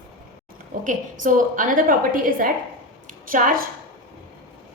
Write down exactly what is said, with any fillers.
Okay, so another property is that charge